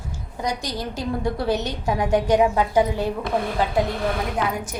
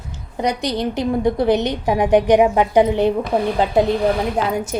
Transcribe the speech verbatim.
ప్రతి ఇంటి ముందుకు వెళ్ళి తన దగ్గర బట్టలు లేవు, కొన్ని బట్టలు ఇవ్వమని దానం చే